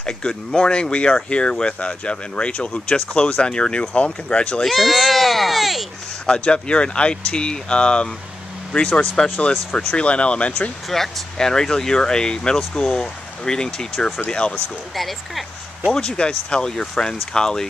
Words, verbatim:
Good morning. We are here with uh, Jeff and Rachel, who just closed on your new home. Congratulations. Yay! Uh, Jeff, you're an I T um, resource specialist for Treeline Elementary. Correct. And Rachel, you're a middle school reading teacher for the Alva School. That is correct. What would you guys tell your friends, colleagues,